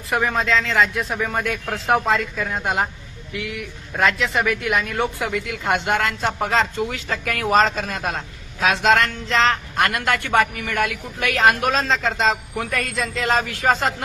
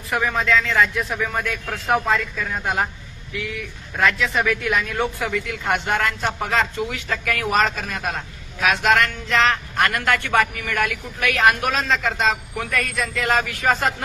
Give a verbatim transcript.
लोकसभेमध्ये आणि राज्यसभेमध्ये एक प्रस्ताव पारित करण्यात आला की राज्यसभेतील आणि लोकसभेतील खासदारांचा पगार चोवीस टक्क्यांनी वाढ करण्यात आला। खासदारांच्या आनंदाची बातमी मिळाली। कुठलंही आंदोलन न करता कोणत्याही जनतेला विश्वासात